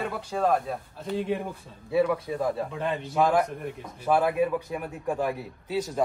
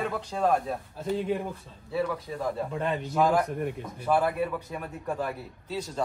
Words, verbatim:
बक्से आ जा। अच्छा ये गेयर बक्सा गेयर बक्से आ जा, बड़ा है सारा सारा गेयर बक्से में दिक्कत आ गई तीस हजार